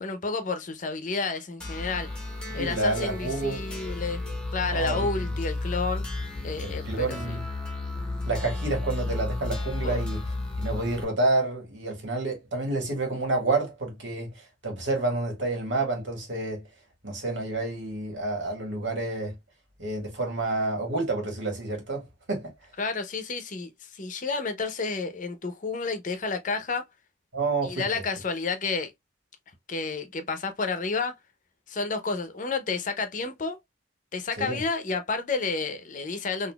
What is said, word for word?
Bueno, un poco por sus habilidades en general. El sí, hacerse la, la invisible, U. claro, oh. la ulti, el clon, eh, pero sí. Las cajiras cuando te las dejan en la jungla y, y no podés rotar, y al final le, también le sirve como una ward porque te observan dónde está en el mapa, entonces, no sé, no llegáis a, a los lugares eh, de forma oculta, por decirlo así, ¿cierto? Claro, sí, sí, sí. Si llega a meterse en tu jungla y te deja la caja, oh, y da la casualidad que, que, que pasás por arriba, son dos cosas. Uno, te saca tiempo, te saca sí. vida, y aparte le, le dice a él